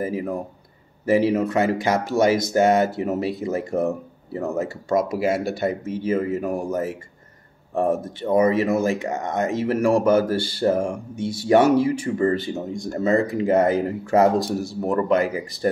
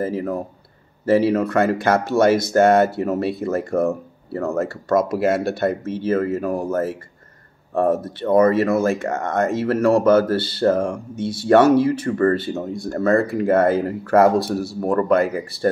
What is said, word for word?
then you know then you know trying to capitalize that, you know make it like a you know like a propaganda type video, you know like uh the, or you know like I even know about this uh these young YouTubers, you know he's an American guy, you know he travels in his motorbike extensively.